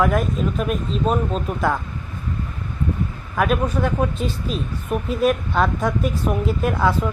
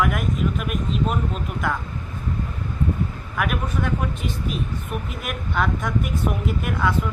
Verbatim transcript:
পাওয়া যায়। এর উত্তর হবে ইবন বতুতা। আরেকটা প্রশ্ন দেখো, চিশতি সুফিদের আধ্যাত্মিক সঙ্গীতের আসর